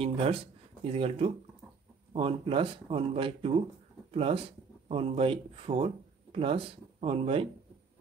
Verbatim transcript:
inverse is equal to one plus one by two plus one by four plus one by